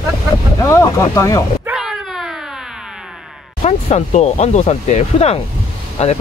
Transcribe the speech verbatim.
ああ簡単よ。パンチさんと安藤さんって普段あの